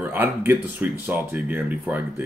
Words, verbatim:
I'd get the sweet and salty again before I get the